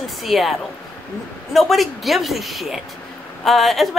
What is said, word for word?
in Seattle. Nobody gives a shit. Uh, as a